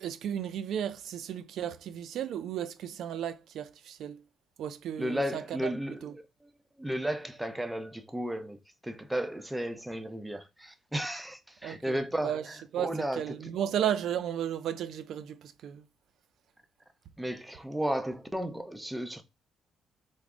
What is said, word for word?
Est-ce qu'une rivière, c'est celui qui est artificiel ou est-ce que c'est un lac qui est artificiel? Ou est-ce Le que c'est un lac, le, canal le, plutôt? le lac est un canal, du coup, ouais, mec, c'était total- c'est c'est une rivière. Il Ok. n'y avait pas. Bah, je sais pas Oh c'est là, quel. t'es- Bon, celle-là, je- on va, on va dire que j'ai perdu parce que. mec, ouah, t'es tellement. Sur, sur